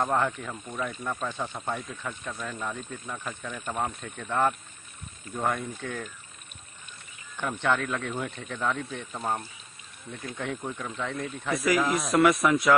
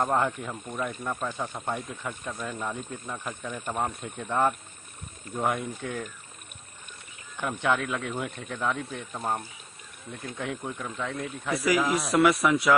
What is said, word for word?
दावा है कि हम पूरा इतना पैसा सफाई पे खर्च कर रहे हैं, नाली पे इतना खर्च कर रहे हैं। तमाम ठेकेदार जो है इनके कर्मचारी लगे हुए हैं ठेकेदारी पे तमाम, लेकिन कहीं कोई कर्मचारी नहीं दिखाई दे रहा है। इस समय संचार